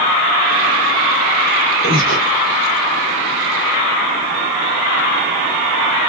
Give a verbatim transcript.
(no speech)